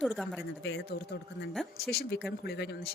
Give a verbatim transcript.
കൊടുക്കാൻ പറയുന്നുണ്ട്. വേദ തോർത്ത് കൊടുക്കുന്നുണ്ട്. ശേഷം വിക്രം കുളി കഴിഞ്ഞ് വന്ന്